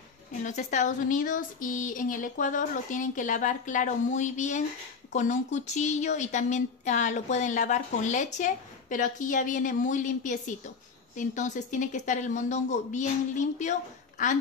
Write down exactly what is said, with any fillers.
en los Estados Unidos, y en el Ecuador lo tienen que lavar, claro, muy bien con un cuchillo, y también uh, lo pueden lavar con leche, pero aquí ya viene muy limpiecito. Entonces tiene que estar el mondongo bien limpio